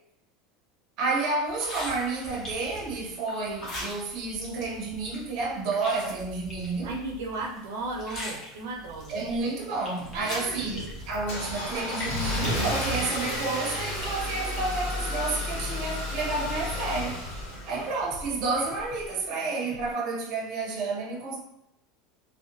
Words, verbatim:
Aí a última marmita dele foi, eu fiz um creme de milho, que ele adora creme de milho. Ai, amiga, eu adoro, eu adoro. É muito bom. Aí eu fiz a última creme de milho, coloquei essa depois e coloquei as batatas doces que eu tinha levado na airfryer. Aí pronto, fiz doze marmitas pra ele, pra quando eu estiver viajando ele conseguir